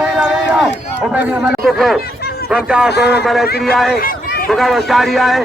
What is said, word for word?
पचास ओव्हर मध्ये क्रिया आहे, जारी आहे.